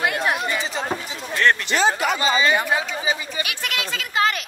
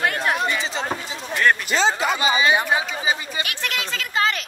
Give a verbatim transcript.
पीछे चलो, पीछे चलो। ये पीछे क्या गाड़ी? एक सेकंड, एक सेकंड, कार है।